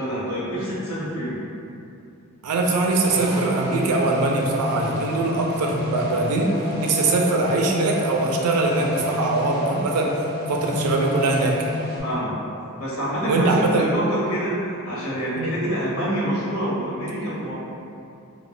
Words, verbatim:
طيب نفسك تسافر فين؟ انا بصراحه نفسي اسافر امريكا او المانيا، بصراحه الاثنين دول اكتر بلدين نفسي اسافر اعيش هناك او اشتغل هناك بصراحه، اقعد مثلا فتره شبابي كلها هناك. فاهمك. بس عامة وانت الواحد عامه بيفكر كده عشان يعني كده كده ألمانيا مشهورة وأمريكا